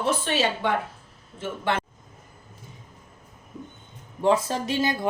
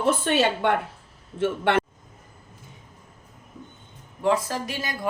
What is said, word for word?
অবশ্যই একবার বর্ষার দিনে ঘর